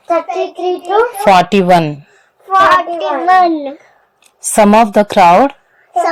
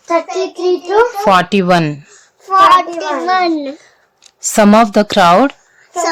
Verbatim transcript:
thirty-three to forty-one. forty-one. Sum of the crowd